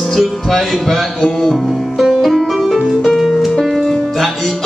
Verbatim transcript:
to pay back all that he